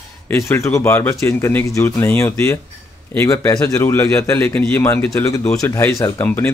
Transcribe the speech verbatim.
इस फ़िल्टर को बार बार चेंज करने की ज़रूरत नहीं होती है, एक बार पैसा ज़रूर लग जाता है, लेकिन ये मान के चलो कि दो से ढाई साल कंपनी